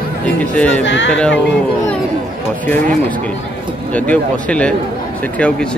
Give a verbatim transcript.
कि से भितर पशिया भी मुस्किल जदिव पशिले सेठी किसी